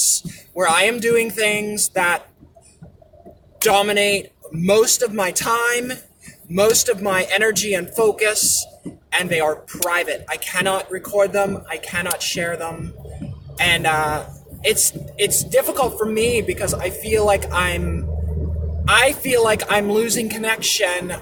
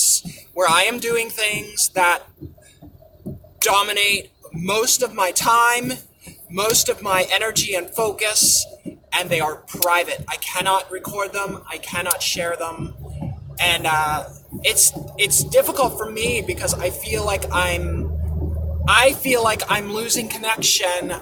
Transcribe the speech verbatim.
where I am doing things that dominate most of my time, most of my energy and focus, and they are private. I cannot record them, I cannot share them, and uh, it's it's difficult for me because I feel like I'm I feel like I'm losing connection